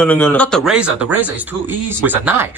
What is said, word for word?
No, no, no, no. Not the razor. The razor is too easy. With a knife.